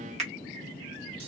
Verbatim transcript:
(no speech)